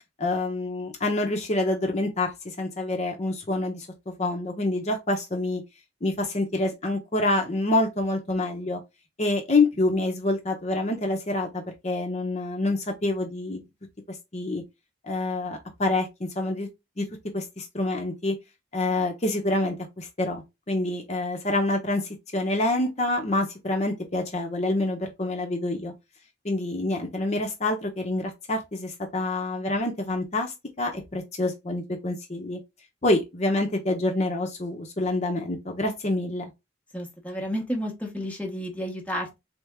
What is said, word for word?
uhm, a non riuscire ad addormentarsi senza avere un suono di sottofondo, quindi già questo mi mi fa sentire s ancora molto, molto meglio. E e in più mi hai svoltato veramente la serata perché non non sapevo di tutti questi, ehm, apparecchi, insomma di di tutti questi strumenti, ehm, che sicuramente acquisterò. Quindi, ehm, sarà una transizione lenta, ma sicuramente piacevole, almeno per come la vedo io. Quindi niente, non mi resta altro che ringraziarti, sei stata veramente fantastica e preziosa con i tuoi consigli. Poi ovviamente ti aggiornerò su sull'andamento. Grazie mille. Sono stata veramente molto felice di di aiutar